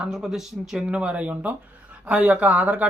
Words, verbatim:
ఆంధ్రప్రదేశ్ చెందిన వారు అయి ఉంటాం. ఆ యొక్క ఆధార్ కార్డు